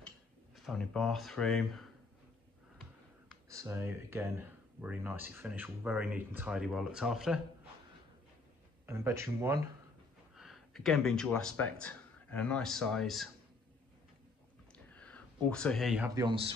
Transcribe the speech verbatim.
family bathroom. So again, really nicely finished, all very neat and tidy, well looked after. And then bedroom one, again being dual aspect and a nice size. Also here you have the ensuite.